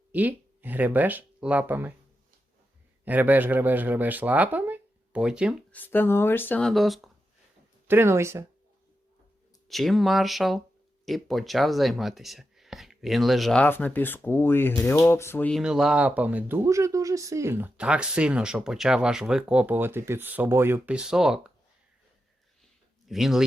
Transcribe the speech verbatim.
і гребеш лапами. Гребеш, гребеш, гребеш лапами, потім становишся на доску. Тренуйся. Чим маршал і почав займатися. Він лежав на піску і греб своїми лапами дуже-дуже сильно. Так сильно, що почав аж викопувати під собою пісок. Він